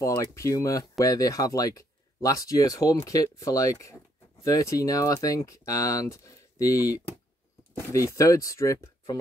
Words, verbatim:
for like Puma, where they have like last year's home kit for like thirty now, I think, and the the third strip from